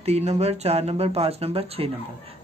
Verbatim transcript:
तीन नंबर, चार नंबर, पाँच नंबर, छः नंबर।